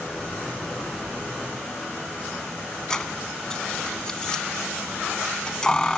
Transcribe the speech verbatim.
Ah.